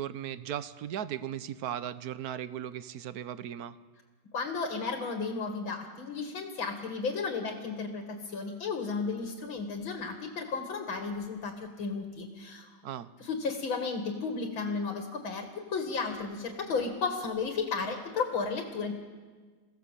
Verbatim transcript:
Orme già studiate, come si fa ad aggiornare quello che si sapeva prima? Quando emergono dei nuovi dati, gli scienziati rivedono le vecchie interpretazioni e usano degli strumenti aggiornati per confrontare i risultati ottenuti. Ah, Successivamente pubblicano le nuove scoperte, così altri ricercatori possono verificare e proporre letture